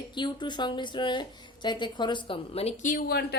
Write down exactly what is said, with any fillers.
Q two সংমিশ্রণের চাইতে খরচ কম, মানে কিউ ওয়ানটা